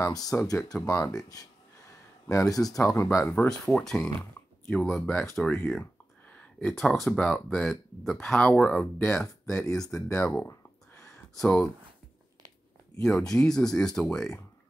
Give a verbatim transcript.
I'm subject to bondage. Now, this is talking about in verse fourteen. You'll love backstory here. It talks about that the power of death, that is the devil. So, you know, Jesus is the way.